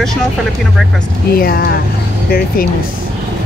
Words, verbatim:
Traditional Filipino breakfast. Yeah, very famous.